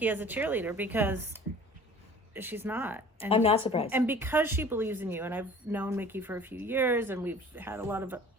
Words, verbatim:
as a cheerleader because she's not. And, I'm not surprised. And because she believes in you, and I've known Mickey for a few years, and we've had a lot of